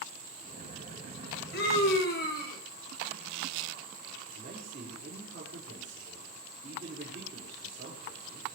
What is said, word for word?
may seem incomprehensible, even ridiculous to some persons.